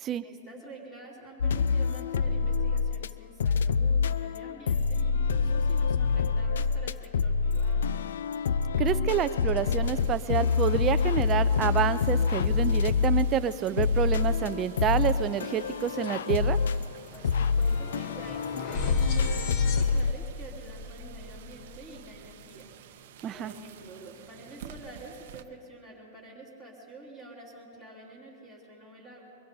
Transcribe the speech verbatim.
Sí. Estas reglas han permitido mantener investigaciones en salud, medio ambiente, incluso si no son rentables para el sector privado. ¿Crees que la exploración espacial podría generar avances que ayuden directamente a resolver problemas ambientales o energéticos en la Tierra? Te cuento que ya existen soluciones espaciales que ayudan con el medio ambiente y la energía. Por Ajá. ejemplo, los paneles solares se perfeccionaron para el espacio y ahora son clave en energías renovables.